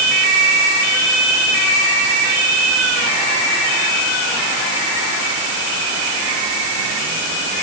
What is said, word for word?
(no speech)